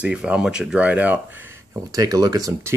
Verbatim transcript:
see how much it dried out. And we'll take a look at some